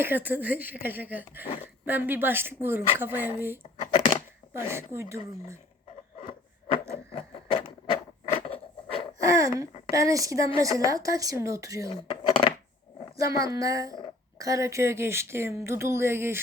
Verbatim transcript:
şaka şaka. Ben bir başlık bulurum. Kafaya bir başlık uydururum ben. Ha, ben eskiden mesela Taksim'de oturuyordum. Zamanla Karaköy'e geçtim, Dudullu'ya geçtim.